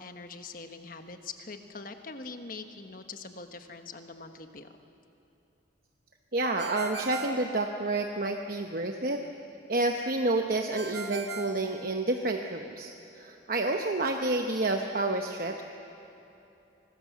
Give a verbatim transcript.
energy saving habits could collectively make a noticeable difference on the monthly bill. Yeah, um, checking the ductwork might be worth it if we notice uneven cooling in different rooms. I also like the idea of power strips